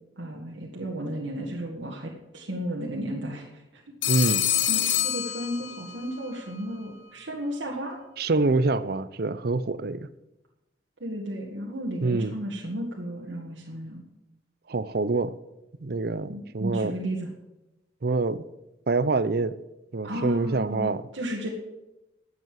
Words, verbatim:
啊，也不叫我那个年代，就是我还听的那个年代。嗯，这个专辑好像叫什么《生如夏花》。生如夏花是的，很火的一个。对对对，然后里面唱了什么歌？让我想想。好好多，那个什么，举个例子，什么白桦林是吧？生如夏花，就是这